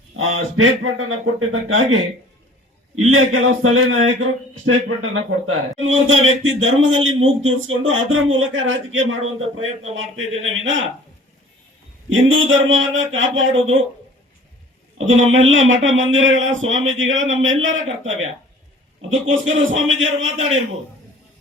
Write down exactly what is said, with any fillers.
Statement ಅನ್ನ ಕೊಟ್ಟಿದ್ದಕ್ಕಾಗಿ ಇಲ್ಲೇ ಕೆಲವು ಸ್ಥಳೀಯ ನಾಯಕರು ಸ್ಟೇಟ್ಮೆಂಟ್ ಅನ್ನ ಕೊಡ್ತಾರೆ. ವ್ಯಕ್ತಿ ಧರ್ಮದಲ್ಲಿ ಮೂಗು ತೂರಿಸಿಕೊಂಡು ಅದರ ಮೂಲಕ ರಾಜಕೀಯ ಮಾಡುವಂತ ಪ್ರಯತ್ನ ಮಾಡ್ತಾ ಇದ್ದೇನೆ ವಿನ ಹಿಂದೂ ಧರ್ಮವನ್ನ ಕಾಪಾಡುವುದು ಅದು ನಮ್ಮೆಲ್ಲ ಮಠ ಮಂದಿರಗಳ ಸ್ವಾಮೀಜಿಗಳ ನಮ್ಮೆಲ್ಲರ ಕರ್ತವ್ಯ. ಅದಕ್ಕೋಸ್ಕರ ಸ್ವಾಮೀಜಿಯವರು ಮಾತಾಡಿರ್ಬೋದು.